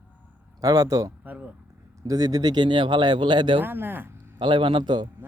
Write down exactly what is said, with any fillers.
পারবা তো? পারবো। যদি দিদিকে নিয়ে ফালাই ফুলাই দেও? না না, ফালাইবা না তো?